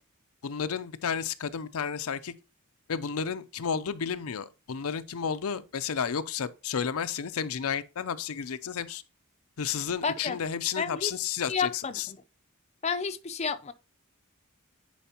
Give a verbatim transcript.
Bunların bir tanesi kadın, bir tanesi erkek ve bunların kim olduğu bilinmiyor. Bunların kim olduğu mesela yoksa söylemezseniz hem cinayetten hapse gireceksiniz hem s- hırsızlığın Bakın üçünde hepsinin ben hapsini hiçbir siz şey atacaksınız. yapmadım. Ben hiçbir şey yapmadım.